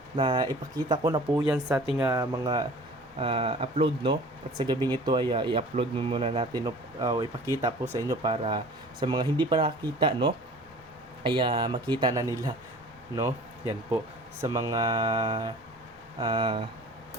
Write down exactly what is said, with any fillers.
na ipakita ko na po yan sa ating uh, mga uh, upload, no? At sa gabing ito ay uh, i-upload muna natin, no? Uh, ipakita po sa inyo para sa mga hindi pa nakakita, no? Ay uh, makita na nila, no? Yan po sa mga uh,